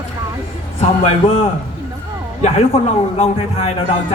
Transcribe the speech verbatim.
ซอมไวเวอร์อยากให้ทุกคนลองลองทายๆเดาๆ